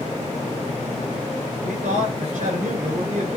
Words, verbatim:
We thought Chattanooga would be a